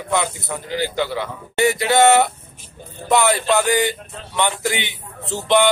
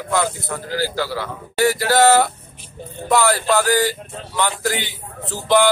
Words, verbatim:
ਭਾਰਤੀ ਕਿਸਾਨ ਯੂਨੀਅਨ ਏਕਤਾ ਉਗਰਾਹਾਂ। ਇਹ ਜਿਹੜਾ ਭਾਜਪਾ ਦੇ ਮੰਤਰੀ ਸੂਬਾ